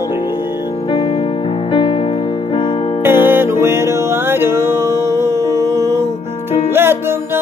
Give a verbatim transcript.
And where do I go to let them know?